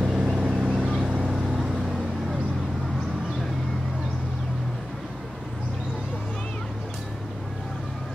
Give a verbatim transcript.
(no speech)